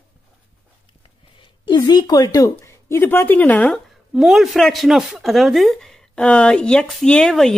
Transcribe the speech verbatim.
is equal to, இது பாத்தீங்கன்னா mole fraction of, அதாவது xA